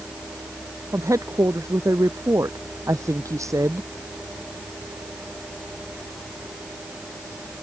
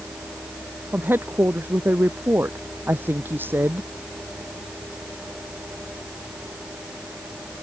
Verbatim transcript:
"From headquarters with a report, I think you said."